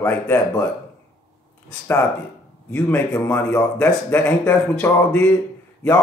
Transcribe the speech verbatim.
like that, but stop it. You making money off, that's, that ain't that what y'all did? Y'all